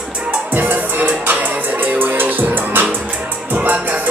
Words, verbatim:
Yes, I see the things that they wish that I'm moving. Hope I got